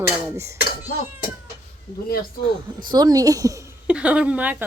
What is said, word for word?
লাগা this Sony আমার মা